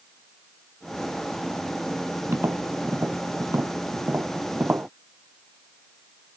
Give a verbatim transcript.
(no speech)